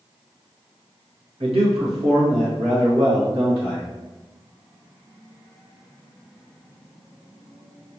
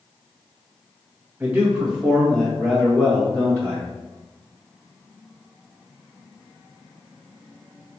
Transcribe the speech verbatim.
I do perform that rather well, don't I?